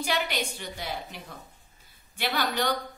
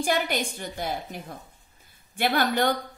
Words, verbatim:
चार टेस्ट होता है अपने को। जब हम लोग